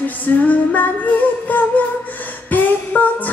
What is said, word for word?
수만 있다면 백 번